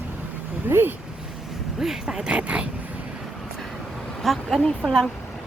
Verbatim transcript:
เฮ้ยเฮ้ยตายตายตายพักอันนี้ฝรั่ง